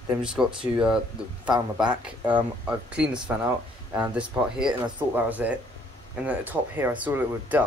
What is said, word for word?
Then we just got to uh, the fan on the back. Um, I've cleaned this fan out and this part here, and I thought that was it. And at the top here I saw a little dust.